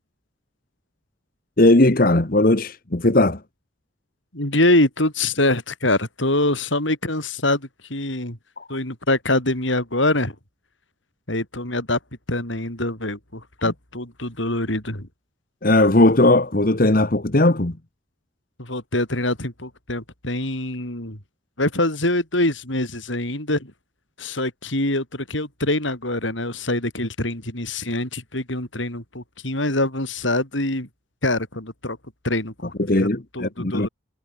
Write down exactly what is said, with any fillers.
E aí, Gui, cara, boa noite. Como foi, tá? E aí, tudo certo, cara? Tô só meio cansado que tô indo pra academia agora. Aí tô me adaptando ainda, velho. O corpo tá todo dolorido. É, voltou, voltou a treinar há pouco tempo? Voltei a treinar tem pouco tempo. Tem. Vai fazer dois meses ainda. Só que eu troquei o treino agora, né? Eu saí daquele treino de iniciante, peguei um treino um pouquinho mais avançado e, cara, quando eu troco o treino, o corpo fica Porque é, todo dolorido.